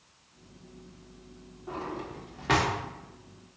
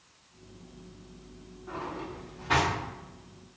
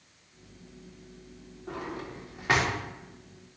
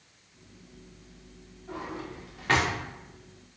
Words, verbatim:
(no speech)